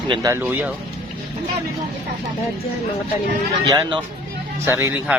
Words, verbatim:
Ganda luya, oh. Ang dami mong isasabay. Yan, mga tanim nila. Yan, oh. Sariling harvest.